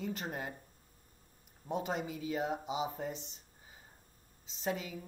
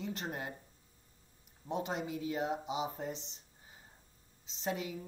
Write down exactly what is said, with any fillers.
internet, multimedia, office, settings,